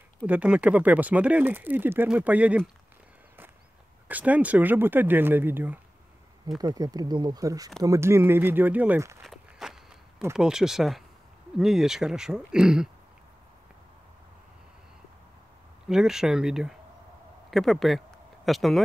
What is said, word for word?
Вот это мы КПП посмотрели, и теперь мы поедем к станции, уже будет отдельное видео. Ну как я придумал, хорошо. То мы длинные видео делаем по полчаса. Не есть хорошо. Завершаем видео. КПП. Основной.